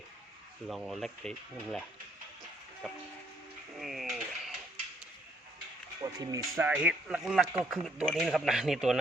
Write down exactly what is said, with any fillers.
ลองเล็กเล็กนั่นแหละครับตัวที่มีสาเหตุหลักๆก็คือตัวนี้นะครับนะนี่ตัว